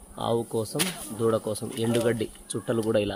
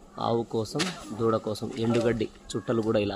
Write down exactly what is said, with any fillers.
ఆవు కోసం, దూడ కోసం ఎండుగడ్డి చుట్టలు కూడా ఇలా